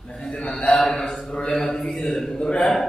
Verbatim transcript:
La gente mandaba nuestros problemas difíciles del mundo real